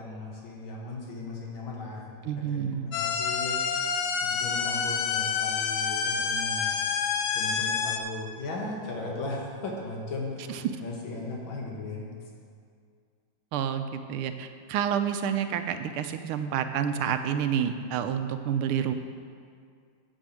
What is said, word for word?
masih nyaman sih, masih nyaman lah. Mm-hmm. Ya cerewet lah, macam masih enak lah gitu ya. Oh gitu ya. Kalau misalnya Kakak dikasih kesempatan saat ini nih, eee, untuk membeli ru